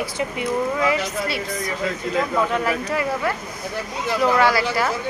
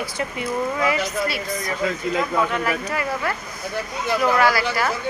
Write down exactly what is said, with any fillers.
extra পিওরের slips border লাইনটা এভাবে ফ্লোরাল একটা